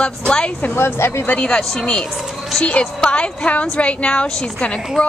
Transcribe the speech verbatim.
loves life and loves everybody that she meets. She is five pounds right now. She's gonna grow